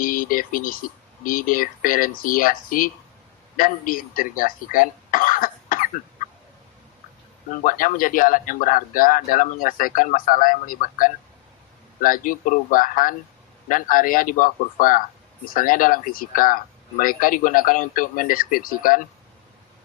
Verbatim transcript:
didefinisi, didiferensiasi dan diintegrasikan membuatnya menjadi alat yang berharga dalam menyelesaikan masalah yang melibatkan laju perubahan dan area di bawah kurva. Misalnya dalam fisika, mereka digunakan untuk mendeskripsikan